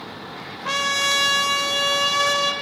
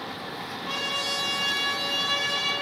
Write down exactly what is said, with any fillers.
(no speech)